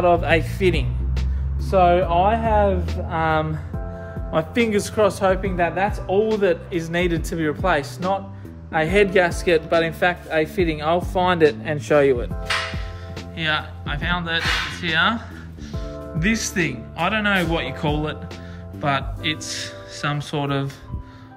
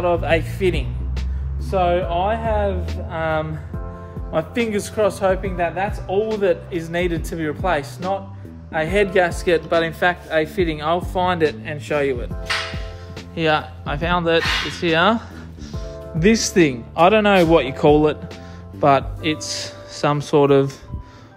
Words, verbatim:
of a fitting. So I have um, my fingers crossed hoping that that's all that is needed to be replaced. Not a head gasket, but in fact a fitting. I'll find it and show you it. Yeah, I found it. It's here. This thing, I don't know what you call it, but it's some sort of